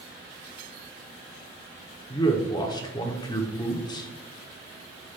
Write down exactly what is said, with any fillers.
You have lost one of your boots.